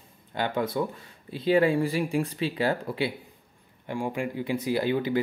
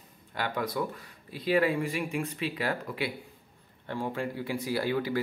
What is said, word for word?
app also. Here I am using ThingSpeak app. Okay, I'm opening. You can see IoT based